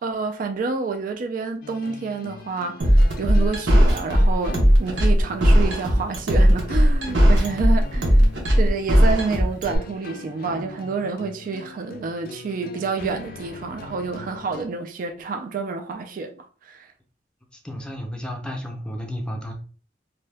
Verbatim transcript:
呃，反正我觉得这边冬天的话有很多雪，然后你可以尝试一下滑雪呢。我觉得是也算是那种短途旅行吧，就很多人会去很呃去比较远的地方，然后就很好的那种雪场专门滑雪嘛。顶上有个叫大熊湖的地方，到